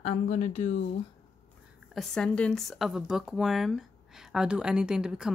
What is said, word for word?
I'm gonna do Ascendance of a Bookworm. I'll do anything to become